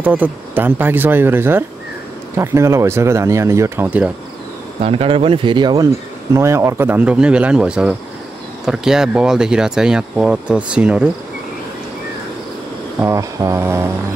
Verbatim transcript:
त धान पाकिसकेको रहेछ सर काट्ने बेला भइसक्यो धान यहाँ यो ठाउँतिर धान काटेर पनि फेरि अब नयाँ अर्को धान रोप्ने बेला पनि भइसक्यो तर क्या बवाल देखिरहेको छ यहाँ पत्तो सिनहरू आहा